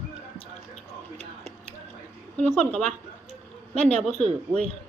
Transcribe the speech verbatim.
มันคนกับว่าแม่นเดียวบ่ซื้อเว้ย